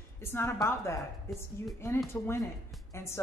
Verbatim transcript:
It's not about that. It's you're in it to win it. And so